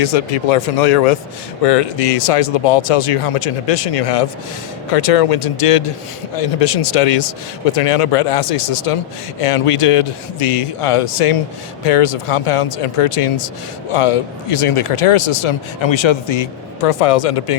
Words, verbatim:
that people are familiar with, where the size of the ball tells you how much inhibition you have. Carterra went and did inhibition studies with their NanoBret assay system, and we did the uh, same pairs of compounds and proteins uh, using the Carterra system, and we showed that the profiles end up being